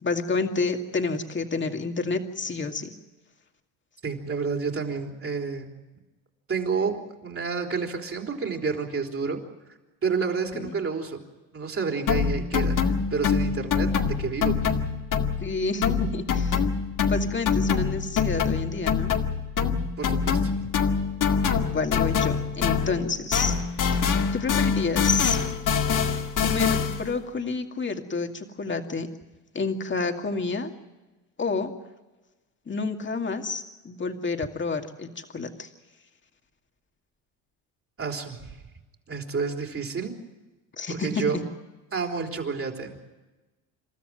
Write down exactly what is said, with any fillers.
Básicamente tenemos que tener internet sí o sí. Sí, la verdad yo también eh, tengo una calefacción porque el invierno aquí es duro, pero la verdad es que nunca lo uso. Uno se abriga y ahí queda. Pero sin internet, ¿de qué vivo? Sí, básicamente es una necesidad hoy en día, ¿no? Por supuesto. Vale, voy yo. Entonces, ¿qué preferirías? ¿Comer brócoli cubierto de chocolate en cada comida o nunca más volver a probar el chocolate? Asu, esto es difícil porque yo amo el chocolate.